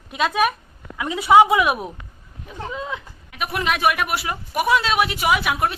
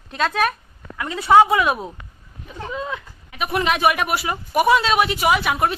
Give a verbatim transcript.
ঠিক আছে? আমি কিন্তু সব বলে দেবো। এতক্ষণ গায়ে জলটা বসলো, কখন থেকে বলছি চল চান করবি